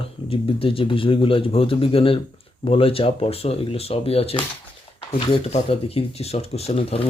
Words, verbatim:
জীববিদ্যার যে বিষয়গুলো আছে, ভৌত বিজ্ঞানের বলয়, চাপ, স্পর্শ, এগুলো সবই আছে। খুব দু একটা পাতা দেখিয়ে দিচ্ছি শর্ট কোশ্চেনের ধর্ম